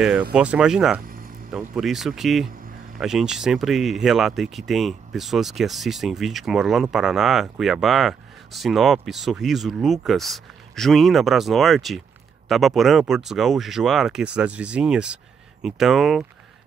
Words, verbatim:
É, eu posso imaginar. Então por isso que a gente sempre relata aí que tem pessoas que assistem vídeo que moram lá no Paraná, Cuiabá, Sinop, Sorriso, Lucas, Juína, Brasnorte, Tabaporã, Porto dos Gaúchos, Juara, aqui as cidades vizinhas. Então